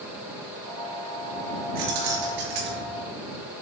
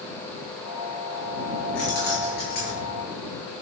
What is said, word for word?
(no speech)